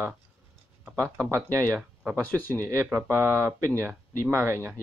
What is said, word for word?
apa tempatnya ya, berapa switch ini, eh berapa pin ya, lima kayaknya.